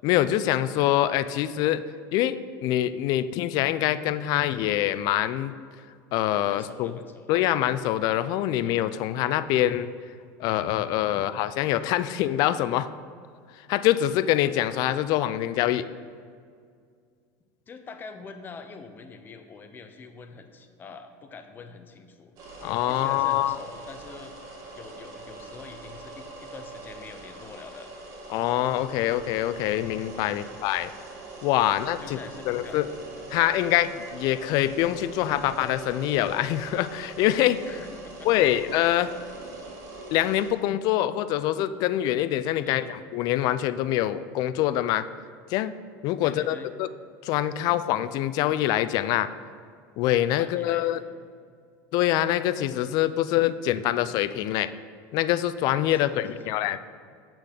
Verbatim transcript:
没有，就想说，哎，其实因为你你听起来应该跟他也蛮呃熟，对呀，蛮熟的。然后你没有从他那边呃呃呃，好像有探听到什么，他就只是跟你讲说他是做黄金交易。就大概问啊，因为我们也没有，我也没有去问很清，呃，不敢问很清楚，也没有很哦熟，但是有有有时候已经是一一段时间没有联络了的，哦，OK OK OK，明白明白。哇，那其实就是还是真的是比较他应该也可以不用去做他爸爸的生意了啦，因为喂呃两年不工作，或者说是更远一点，像你刚才讲五年完全都没有工作的嘛，这样如果真的这对对对，个专靠黄金交易来讲啦，喂那赚一两个对啊，那个其实是不是简单的水平嘞，那个是专业的水平了嘞。